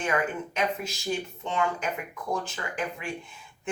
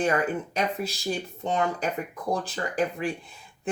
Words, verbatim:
They are in every shape, form, every culture, every